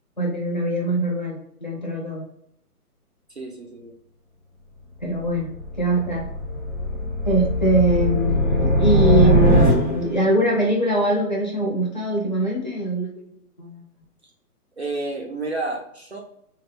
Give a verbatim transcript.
puede tener una vida más normal dentro de todo. Sí, sí, sí, sí. Pero bueno, ¿qué va a estar? Este, y, ¿y alguna película o algo que te haya gustado últimamente? ¿Alguna película? Eh, mira, yo